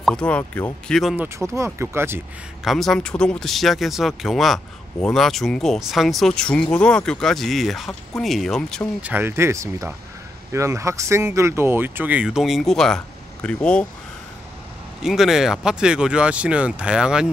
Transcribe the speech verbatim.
고등학교, 길 건너 초등학교까지 감삼 초등부터 시작해서 경화, 원화 중고, 상서 중고등학교까지 학군이 엄청 잘 되어 있습니다. 이런 학생들도 이쪽에 유동인구가, 그리고 인근의 아파트에 거주하시는 다양한